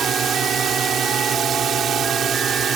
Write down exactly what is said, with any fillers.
(no speech)